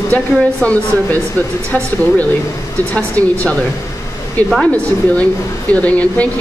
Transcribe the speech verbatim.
Decorous on the surface, but detestable really, detesting each other. Goodbye, Mister Fielding, Fielding, and thank you